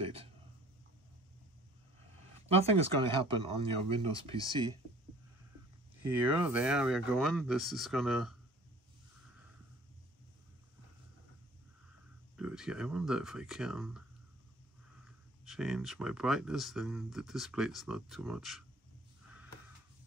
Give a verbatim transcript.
Nothing is going to happen on your Windows P C. Here, there we are going. This is going to do it here. I wonder if I can change my brightness, then the display is not too much.